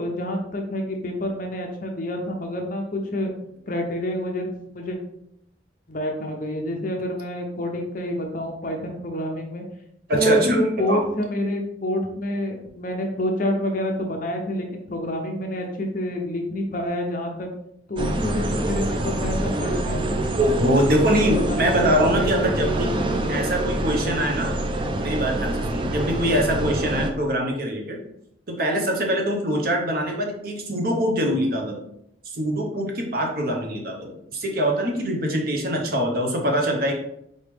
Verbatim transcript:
तो जहाँ तक है कि पेपर मैंने अच्छा दिया था, मगर ना कुछ क्राइटेरिया की वजह से मुझे बैक आ गई है। जैसे अगर मैं कोडिंग का ही बताऊं, पाइथन प्रोग्रामिंग में, अच्छा तो अच्छा, जो बताओ। कोड्स है मेरे कोड्स में, मैंने फ्लो चार्ट वगैरह तो बनाए थे, लेकिन प्रोग्रामिंग मैंने अच्छे से लिख नहीं पाया है जहाँ तक। तो उसी वजह से मेरे नंबर शायद कम पड़ गए थे। वो देखो, नहीं मैं बता रहा हूँ ना कि अगर जब भी ऐसा कोई क्वेश्चन आए ना, मेरी बात ध्यान से सुनो, जब भी कोई ऐसा क्वेश्चन आए प्रोग्रामिंग के रिलेटेड, तो पहले सबसे पहले तुम फ्लो चार्ट बनाने के बाद एक सूडो कोड जरूर लिखा करो। सूडो कोड के बाद प्रोग्रामिंग लिखा करो। उससे क्या होता है ना कि रिप्रेजेंटेशन अच्छा होता है, उसमें पता चलता है